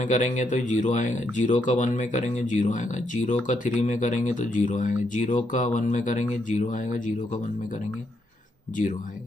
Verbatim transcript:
में करेंगे तो जीरो आएगा, जीरो का वन में करेंगे जीरो आएगा, जीरो का थ्री में करेंगे तो जीरो आएगा, जीरो का वन में करेंगे जीरो आएगा, जीरो का वन में करेंगे जीरो आएगा।